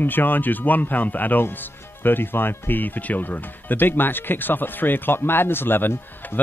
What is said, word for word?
Charges one pound for adults, thirty-five p for children. The big match kicks off at three o'clock. Madness eleven